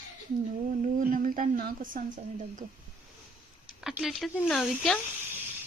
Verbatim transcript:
నువ్వు నువ్వు నమ్ముతాను నాకు వస్తాను సార్ దగ్గు అట్లా ఎట్లా తిన్నావు విద్య